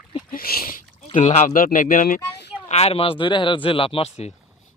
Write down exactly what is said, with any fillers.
লাভ দাও একদিন আমি আর মাছ ধরে হেরা যে লাভ মারছি